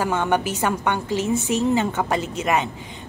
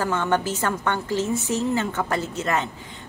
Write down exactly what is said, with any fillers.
mga mabisang pang-cleansing ng kapaligiran.